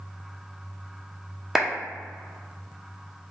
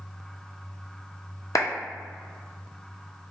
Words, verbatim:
(no speech)